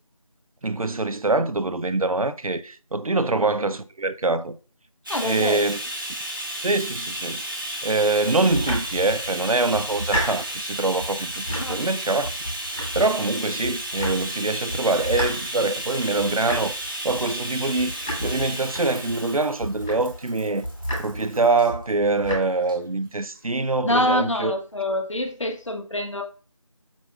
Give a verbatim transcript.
In questo ristorante dove lo vendono anche, lo- io lo trovo anche al supermercato. Ah, davvero? Eh, sì, sì, sì, sì. Eh, non in tutti, eh, cioè non è una cosa che si trova proprio in tutti i Ah, supermercati, però comunque sì, eh, lo si riesce a trovare. E guarda che poi il melograno, ma questo tipo di, di alimentazione, anche il melograno ha delle ottime proprietà per eh, l'intestino, per no, no, esempio. lo so, lo so. Io spesso mi prendo